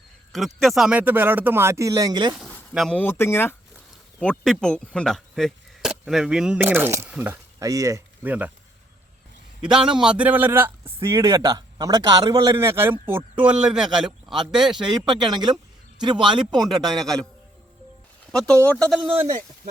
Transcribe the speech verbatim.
കൃത്യസമയത്ത് വിളവെടുത്ത് മാറ്റിയില്ലെങ്കിൽ എന്നാ മൂത്തിങ്ങനെ പൊട്ടിപ്പോവും. കണ്ടാ ഏ വിണ്ടിങ്ങനെ പോവും. കണ്ടാ അയ്യേ ഇത് കണ്ട. ഇതാണ് മധുരവെള്ളരിയുടെ സീഡ് കേട്ടാ. നമ്മുടെ കറിവെള്ളരിനേക്കാളും പൊട്ടുവെള്ളരിനേക്കാളും അതേ ഷേപ്പൊക്കെ ആണെങ്കിലും ഇച്ചിരി വലിപ്പമുണ്ട് കേട്ടോ അതിനേക്കാളും. അപ്പോൾ തോട്ടത്തിൽ നിന്ന് തന്നെ